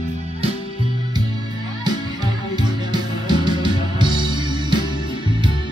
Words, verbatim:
(no speech)